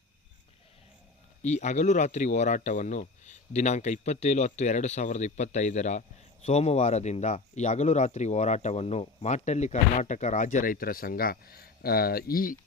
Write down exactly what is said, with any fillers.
ಈ ಹಗಲು ರಾತ್ರಿ ಹೋರಾಟವನ್ನು ದಿನಾಂಕ ಇಪ್ಪತ್ತೇಳು ಹತ್ತು ಎರಡು ಸಾವಿರದ ಇಪ್ಪತ್ತೈದರ ಸೋಮವಾರದಿಂದ ಈ ಹಗಲು ರಾತ್ರಿ ಹೋರಾಟವನ್ನು ಮಾಟಳ್ಳಿ ಕರ್ನಾಟಕ ರಾಜ್ಯ ರೈತರ ಸಂಘ ಈ